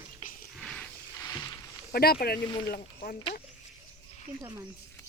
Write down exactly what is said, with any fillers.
Udah pada di mulang kontak. Kita man.